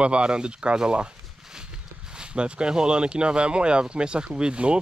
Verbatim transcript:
A varanda de casa lá. Vai ficar enrolando aqui, nós vai molhar, vai começar a chover de novo.